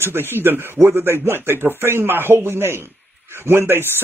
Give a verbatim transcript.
to the heathen whither they went. They profaned my holy name. When they